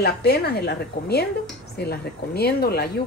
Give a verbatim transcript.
La pena se la recomiendo, se la recomiendo la yuca.